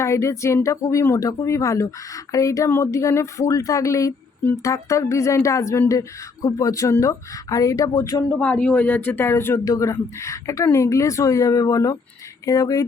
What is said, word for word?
সাইডের চেনটা খুবই মোটা, খুবই ভালো। আর এইটার মধ্যিখানে ফুল থাকলেই থাক থাক ডিজাইনটা হাজব্যান্ডের খুব পছন্দ। আর এইটা প্রচণ্ড ভারী হয়ে যাচ্ছে, তেরো চোদ্দো গ্রাম, একটা নেকলেস হয়ে যাবে বলো। এরকম এই